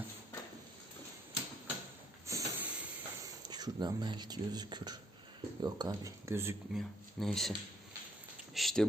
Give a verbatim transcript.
Şuradan belki gözükür. Yok abi gözükmüyor. Neyse. İşte